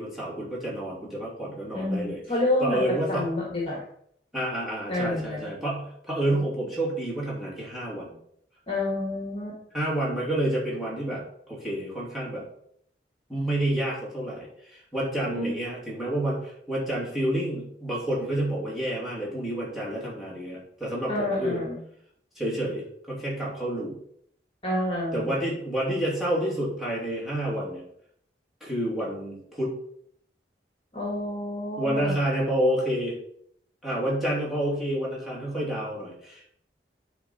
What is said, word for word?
วันเสาร์คุณก็จะนอนคุณจะพักผ่อนก็นอนได้เลยเขาเรียกว่ามันประจำเนาะเดี๋ยวก่อนอ่าอ่าอ่าใช่ใช่ใช่เพราะเพราะเอิญของผมโชคดีว่าทำงานแค่ห้าวันห้าวันมันก็เลยจะเป็นวันที่แบบโอเคค่อนข้างแบบไม่ได้ยากสักเท่าไหร่วันจันทร์อย่างเงี้ยถึงแม้ว่าวันวันจันทร์ฟีลลิ่งบางคนก็จะบอกว่าแย่มากเลยพรุ่งนี้วันจันทร์แล้วทำงานอย่างเงี้ยแต่สำหรับผมคือเฉยๆก็แค่กลับเข้าลูปแต่วันที่วันที่จะเศร้าที่สุดภายในห้าวันเนี่ยคือวันพุธวันอังคารเนี่ยพอโอเคอ่าวันจันทร์ก็พอโอเควันอังคารค่อยๆดาวหน่อย